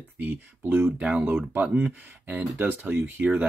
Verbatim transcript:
the blue download button, and it does tell you here that